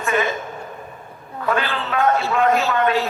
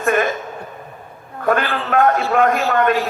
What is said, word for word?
খলিলুল্লাহ ইব্রাহিম আলাইহিস